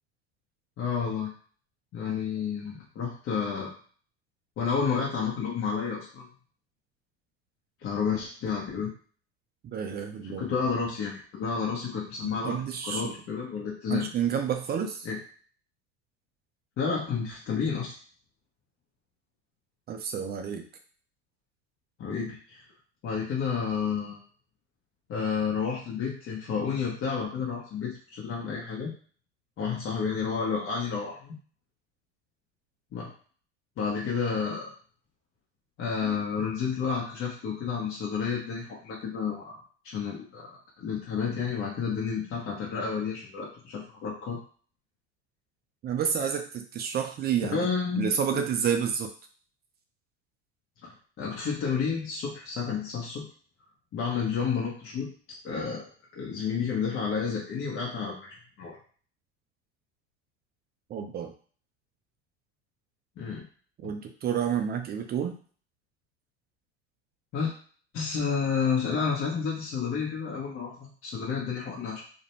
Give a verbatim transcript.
اه والله. يعني رحت، وانا اول ما وقعت عامه اغمى عليا اصلا بتاع ربع ساعه كده. لا اله الا عشان الله. كنت واقع على راسي، يعني كنت واقع على راسي وكانت مسمعه بقى في محدش الفقرات وكده ولقيت زي. محدش كان جنبك خالص؟ إيه. لا لا، كنت في التمرين اصلا. ألف سلام عليك. حبيبي. بعد كده آه روحت البيت، يعني فوقوني وبتاع. بعد كده روحت البيت مش قادر اعمل اي حاجه. واحد صاحبي يعني روح اللي وقعني روحني. ب- بعد كده آه نزلت بقى كشفت وكده عند الصيدليه، اداني حقنه كده عشان ال- الالتهابات يعني. وبعد كده اداني البتاع بتاعت الرقبه دي عشان رقبتي مش عارف احركها. أنا بس عايزك ت- تشرح لي يعني و الإصابة جت إزاي بالظبط؟ كنت في التمرين الصبح، الساعه كانت تسعة الصبح، بعمل جامب نط شوت. آه زميلي كان مدافع عليا زقني، وقعت على دماغي من ورا. أوبا. مم. والدكتور عمل معاك إيه بتقول؟ بس آه، لا انا ساعتها نزلت الصيدليه كده. اول ما روحت الصيدليه اداني حقنه